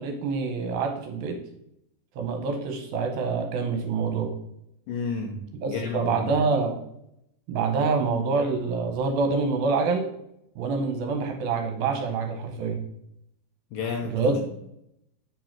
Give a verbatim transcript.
لقيتني قعدت في البيت، فما قدرتش ساعتها أكمل في الموضوع. إمم، بس يعني فبعدها بعدها موضوع ال ظهر بقى قدامي موضوع العَجَل، وأنا من زمان باحب العَجَل، باعشق العَجَل حرفيًا. جامد. الرياض